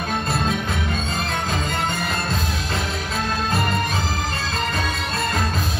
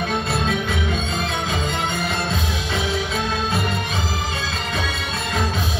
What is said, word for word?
(no speech)